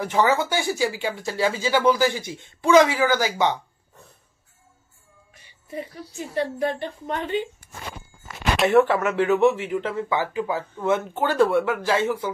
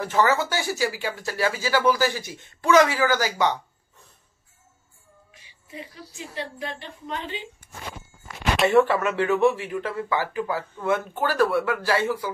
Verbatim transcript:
ঝগড়া করতে এসেছি আমি ক্যামেরা চালিয়ে, আমি যেটা বলতে এসেছি পুরো ভিডিওটা দেখবা। যাই হোক আমরা বেরোবো, ভিডিওটা আমি পার্ট টু পার্ট ওয়ান করে দেবো। এবার যাই হোক